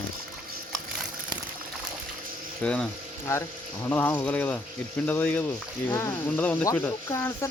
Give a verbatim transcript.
ಸರಿನಾ? ಹಾಂ ರೀ ಹೊಂಡದ ಹಾಂ ಹೋಗಲಾಗ್ಯದ. ಇದು ಪಿಂಡ್ ಅದ ಈಗ ಅದು ಈಗ ಪಿಂಡದ ಒಂದೇ ಫೀಟ್